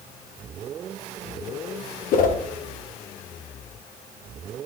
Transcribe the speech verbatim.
(no speech)